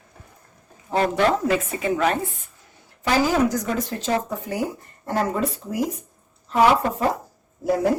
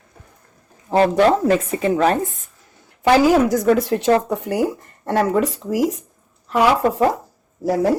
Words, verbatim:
of the Mexican rice. Finally, I'm just going to switch off the flame and I'm going to squeeze half of a lemon.